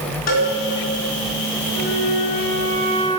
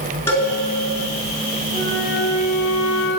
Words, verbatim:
(no speech)